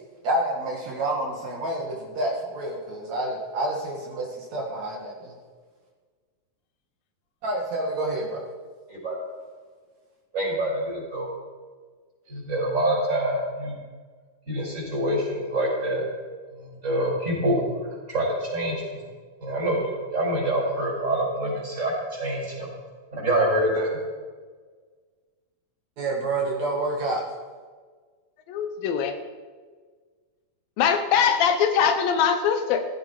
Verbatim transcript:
y'all gotta make sure y'all on the same wavelength with that for real, because I I just seen some messy stuff behind that. All right, Taylor, go ahead, bro. Think about it. Think about it good though, is that a lot of times you get in situations like that, and uh, people try to change people. And I know, I know y'all heard a lot of women say I can change him. Have y'all heard that? Yeah, bro, it don't work out. Dudes do it. Matter of fact, that just happened to my sister.